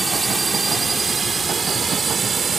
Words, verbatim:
(no speech)